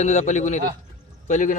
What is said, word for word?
Ganda paligo nito. Paligo